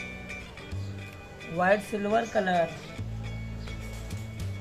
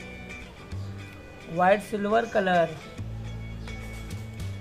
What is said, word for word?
white silver color.